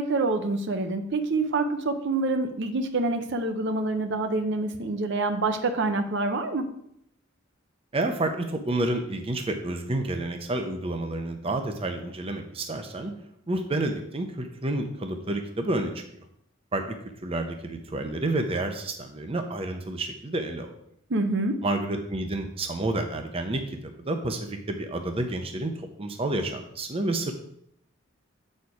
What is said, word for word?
olduğunu söyledin. Peki, farklı toplumların ilginç geleneksel uygulamalarını daha derinlemesine inceleyen başka kaynaklar var mı? Eğer farklı toplumların ilginç ve özgün geleneksel uygulamalarını daha detaylı incelemek istersen, Ruth Benedict'in Kültürün Kalıpları kitabı öne çıkıyor. Farklı kültürlerdeki ritüelleri ve değer sistemlerini ayrıntılı şekilde ele alıyor. Hı hı. Margaret Mead'in Samoa'da Ergenlik kitabı da Pasifik'te bir adada gençlerin toplumsal yaşantısını ve sır